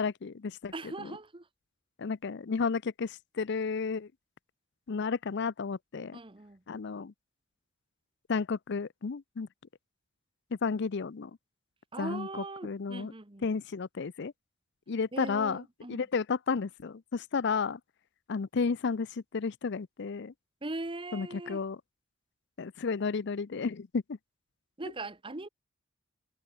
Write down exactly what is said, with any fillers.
らきでしたけど、なんか日本の曲知ってるのあるかなと思って、うんうん、あの残酷んなんだっけエヴァンゲリオンの残酷の天使のテーゼ入れたら、えー、入れて歌ったんですよ。そしたらあの店員さんで知ってる人がいて、えー、その曲をすごいノリノリでなんかアニメ